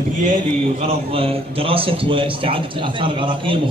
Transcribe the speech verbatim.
لغرض دراسة واستعادة الآثار العراقية